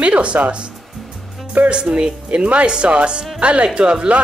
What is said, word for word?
tomato sauce. Personally, in my sauce, I like to have lots